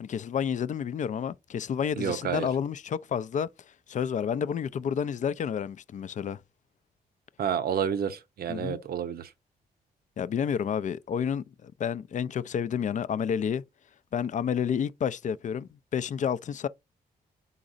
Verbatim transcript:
Hani Castlevania izledim mi bilmiyorum ama Castlevania Yok, dizisinden hayır. alınmış çok fazla söz var. Ben de bunu YouTuber'dan izlerken öğrenmiştim mesela. Ha, olabilir. Hı Yani hı. evet, olabilir. Ya bilemiyorum abi. Oyunun ben en çok sevdiğim yanı ameleliği. Ben ameleliği ilk başta yapıyorum. Beşinci altıncı